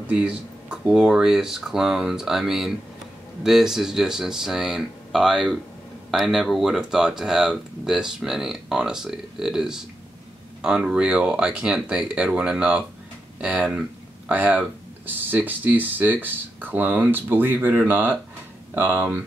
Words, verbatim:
these glorious clones. I mean, this is just insane. I I never would have thought to have this many, honestly. It is unreal. I can't thank Edwin enough. And I have sixty-six clones, believe it or not. Um,